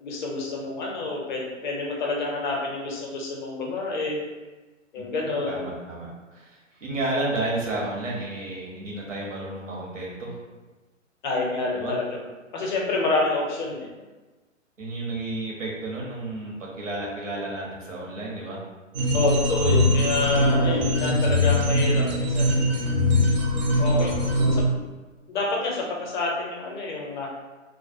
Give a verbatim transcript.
Gustong-gusto mong ano, puwed puwede mo talagang hanapin yung gustong-gusto mong babae, yung Mm, gano'n. tama, tama. Yun nga lang dahil sa online, eh, hindi na tayo marunong makuntento. Ah, yun nga 'Di din ba? talaga. Kasi siyempre maraming option, eh. Yun yung nagiging epekto nun nung pagkilala-kilala natin sa online, 'di ba? Oo, totoo yun. Kaya ayun, yun lang talaga ang mahirap minsan okey sap dapat nga sapat na sa atin yung ano, eh, yung, ah